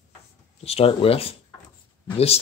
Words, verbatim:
to start with, this